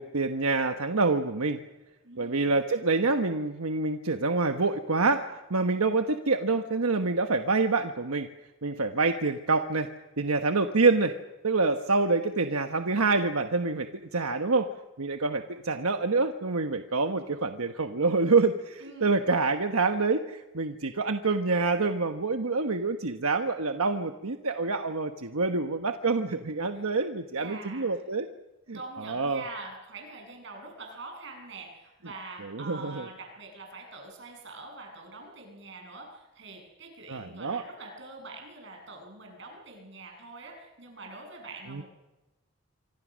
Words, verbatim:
tiền nhà tháng đầu của mình. Bởi vì là trước đấy nhá, mình mình mình chuyển ra ngoài vội quá, mà mình đâu có tiết kiệm đâu, thế nên là mình đã phải vay bạn của mình. Mình phải vay tiền cọc này, tiền nhà tháng đầu tiên này, tức là sau đấy cái tiền nhà tháng thứ hai thì bản thân mình phải tự trả, đúng không? Mình lại còn phải tự trả nợ nữa, xong mình phải có một cái khoản tiền khổng lồ luôn. Tức là cả cái tháng đấy mình chỉ có ăn cơm nhà thôi, mà mỗi bữa mình cũng chỉ dám, gọi là, đong một tí tẹo gạo vào, chỉ vừa đủ một bát cơm để mình ăn thôi ấy, mình chỉ ăn với trứng luộc đấy. Công nhận Ờ, nha, khoảng thời gian đầu rất là khó khăn nè, và, đúng rồi, ờ, đặc biệt là phải tự xoay sở và tự đóng tiền nhà nữa. Thì cái chuyện, chuẩn gọi là, đó. rất là cơ bản như là tự mình đóng tiền nhà thôi á, nhưng mà đối với bạn là Ừm. một